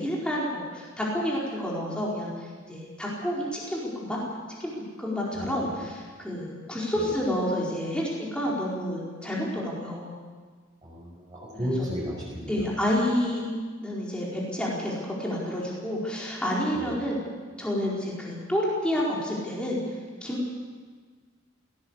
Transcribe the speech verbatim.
일반 뭐 닭고기 같은 거 넣어서 그냥 이제 닭고기 치킨 볶음밥? 치킨 볶음밥처럼 그 굴소스 넣어서 이제 해 주니까 너무 잘 먹더라고요. 아 그래서 그것도 되게 예 맛있겠네요. 아이는 이제 맵지 않게 해서 그렇게 만들어 주고 아니면은 저는 이제 그 또르띠아가 없을 때는 김